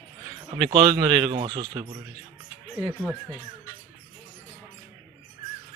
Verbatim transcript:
আপনি কতদিন ধরে এরকম অসুস্থ হয়ে পড়ে রয়েছেন? এক মাস থেকে।